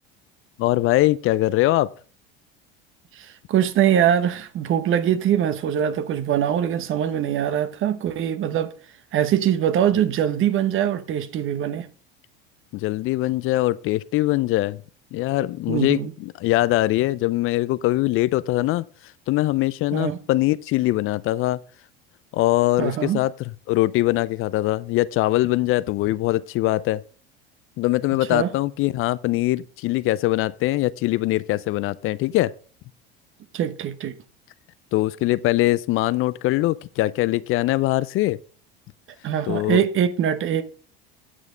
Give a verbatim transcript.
और भाई क्या कर रहे हो आप? कुछ नहीं यार। भूख लगी थी, मैं सोच रहा था कुछ बनाऊं लेकिन समझ में नहीं आ रहा था कोई मतलब ऐसी चीज बताओ जो जल्दी बन जाए और टेस्टी भी बने। जल्दी बन जाए और टेस्टी भी बन जाए। यार मुझे एक हम्म। याद आ रही है, जब मेरे को कभी भी लेट होता था ना, तो मैं हमेशा ना हाँ पनीर चिल्ली बनाता था। और हाँ उसके हाँ। साथ रोटी बना के खाता था, या चावल बन जाए तो वो भी बहुत अच्छी बात है। तो मैं तुम्हें अच्छा। बताता हूँ कि हाँ, पनीर चिल्ली कैसे बनाते हैं या चिली पनीर कैसे बनाते हैं, ठीक है? ठीक ठीक ठीक। तो उसके लिए पहले सामान नोट कर लो कि क्या क्या लेके आना है बाहर से। हाँ हाँ, तो एक एक मिनट एक